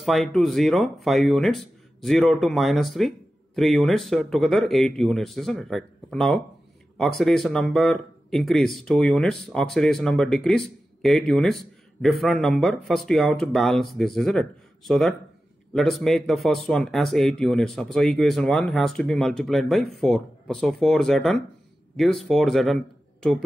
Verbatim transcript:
five to zero, five units, zero to minus three, three units, uh, together eight units, isn't it? Right. Now, oxidation number increase two units, oxidation number decrease eight units, different number. First you have to balance this, isn't it? So that let us make the first one as eight units. So equation one has to be multiplied by four. So four Z N gives four Z N two